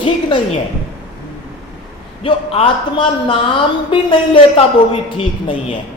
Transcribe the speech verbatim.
ठीक नहीं है। जो आत्मा नाम भी नहीं लेता वो भी ठीक नहीं है।